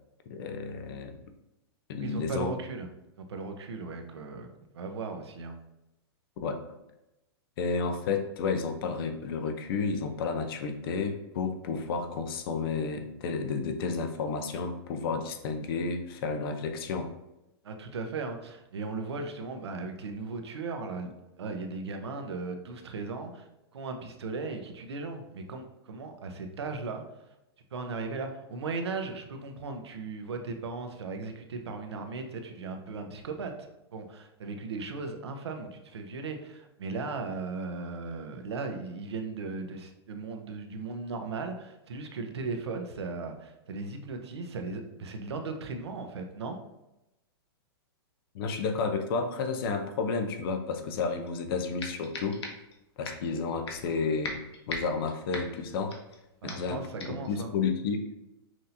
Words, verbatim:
Les Mais ils ont pas les le Européens. recul. Ils ont pas le recul, ouais, que- qu'on peut avoir aussi, hein. Ouais. Et en fait, ouais, ils ont pas le, ré- le recul, ils ont pas la maturité pour pouvoir consommer tel- de, de telles informations, pouvoir distinguer, faire une réflexion. Ah, tout à fait, hein. Et on le voit justement bah, avec les nouveaux tueurs, là. Ah, il y a des gamins de douze treize ans qui ont un pistolet et qui tuent des gens. Mais com- comment, à cet âge-là, tu peux en arriver là? Au Moyen Âge, je peux comprendre, tu vois tes parents se faire exécuter par une armée, tu sais, tu deviens un peu un psychopathe. Bon, t'as vécu des choses infâmes où tu te fais violer. Mais là, euh, là, ils ils viennent de, de- de monde, de- du monde normal. C'est juste que le téléphone, ça, ça les hypnotise, ça les, c'est de l'endoctrinement en fait, non? Non, je suis d'accord avec toi. Après, ça, c'est un problème, tu vois, parce que ça arrive aux États-Unis surtout, parce qu'ils ont accès aux armes à feu et tout ça. Mais En c'est un France, ça problème commence, plus hein. politique.